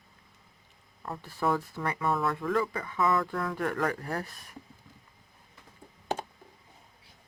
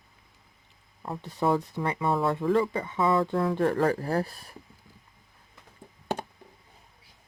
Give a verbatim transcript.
I've decided to make my life a little bit harder and do it like this.